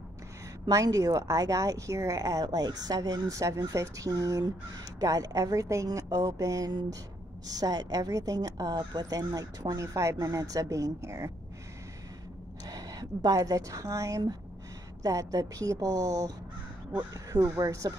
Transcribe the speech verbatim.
Mind you, I got here at like seven, seven fifteen, got everything opened, set everything up within like twenty-five minutes of being here. By the time that the people who were supposed